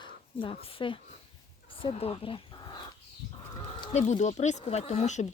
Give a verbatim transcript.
Да, все, все добре. Не буду оприскувати, тому що